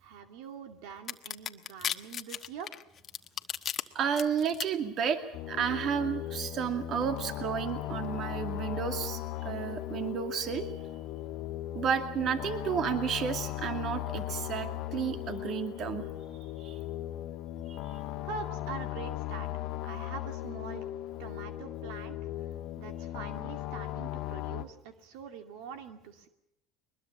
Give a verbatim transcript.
Have you done any gardening this year? A little bit. I have some herbs growing on my windows uh, windowsill, but nothing too ambitious. I'm not exactly a green thumb. Herbs are a great start. I have a small tomato plant that's finally starting to produce. It's so rewarding to see.